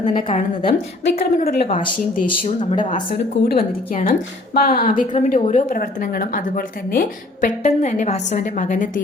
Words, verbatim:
തന്നെ കാണുന്നത് വിക്രമിനോടുള്ള വാശിയും ദേഷ്യവും നമ്മുടെ വാസുവിന് കൂടി വന്നിരിക്കുകയാണ്. വിക്രമിന്റെ ഓരോ പ്രവർത്തനങ്ങളും അതുപോലെ തന്നെ പെട്ടെന്ന് തന്നെ വാസുവിന്റെ മകനെ